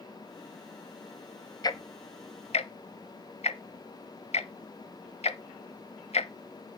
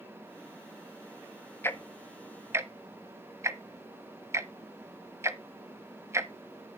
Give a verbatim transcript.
(no speech)